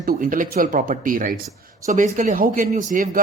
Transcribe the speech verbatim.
to intellectual property rights. So basically, how can you safeguard